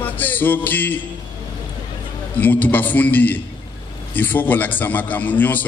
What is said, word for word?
Soki mutu bafundi il faut que l'accent makamunyo